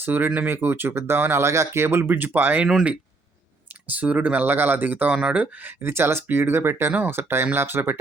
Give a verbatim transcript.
సూర్యుడిని మీకు చూపిద్దామని అలాగే ఆ కేబుల్ బ్రిడ్జ్ పైనుండి సూర్యుడు మెల్లగా అలా దిగుతూ ఉన్నాడు. ఇది చాలా స్పీడ్గా పెట్టాను, ఒకసారి టైం ల్యాప్స్లో పెట్టాను.